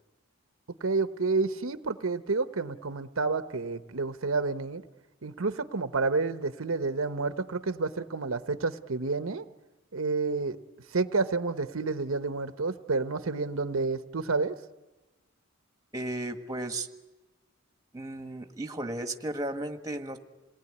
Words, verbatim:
Ok, ok, sí, porque te digo que me comentaba que le gustaría venir, incluso como para ver el desfile de Día de Muertos, creo que va a ser como las fechas que viene. Eh, sé que hacemos desfiles de Día de Muertos, pero no sé bien dónde es, ¿tú sabes? Eh, pues, mm, híjole, es que realmente no.